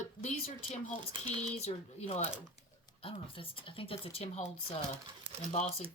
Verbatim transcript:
these are Tim Holtz keys, or, you know, I don't know if that's, I think that's a Tim Holtz uh, embossing